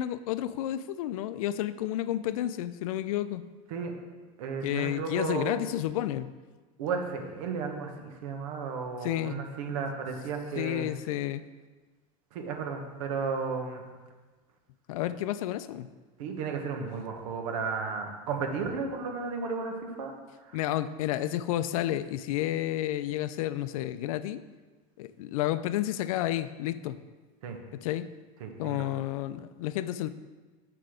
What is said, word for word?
otro juego de fútbol, ¿no? Iba a salir como una competencia, si no me equivoco. Sí. Eh, que, que iba a ser gratis, se supone. U F L, algo así se llamaba, o sí. Unas siglas parecidas que... Sí, sí. Sí, es verdad, pero... A ver qué pasa con eso. Sí, tiene que ser un muy buen juego para competirlo, por lo menos, de igual igual a FIFA. Mira, mira, ese juego sale y si es, llega a ser, no sé, gratis, la competencia se acaba ahí, listo. Sí. ¿Cachai? Sí. Como la gente se